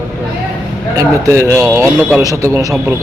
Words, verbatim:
এমনিতে অন্য কারোর সাথে কোনো সম্পর্ক